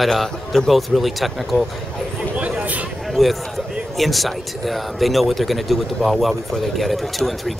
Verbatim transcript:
But uh, they're both really technical with insight. Uh, they know what they're going to do with the ball well before they get it. They're two and three